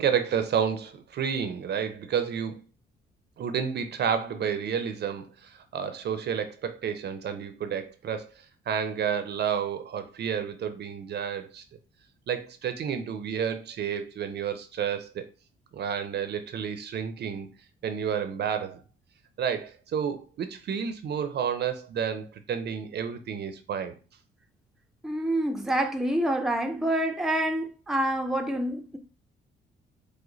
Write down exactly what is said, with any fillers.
character sounds freeing, right? Because you wouldn't be trapped by realism or social expectations, and you could express anger, love, or fear without being judged. Like stretching into weird shapes when you are stressed, and uh, literally shrinking when you are embarrassed. Right. So, which feels more honest than pretending everything is fine. Mm, exactly, you're right. But and uh, what you